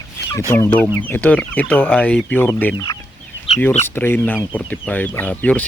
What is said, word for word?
itong dome. Ito ito ay pure din. Pure strain ng forty-five, uh, pure